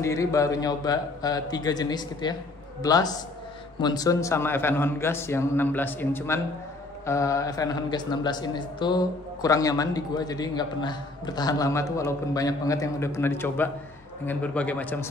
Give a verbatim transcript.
Sendiri baru nyoba uh, tiga jenis gitu ya, Blast, Monsoon, sama Evan Hongas yang enam belas in. Cuman uh, Evan Hongas enam belas in itu kurang nyaman di gua, jadi nggak pernah bertahan lama tuh, walaupun banyak banget yang udah pernah dicoba dengan berbagai macam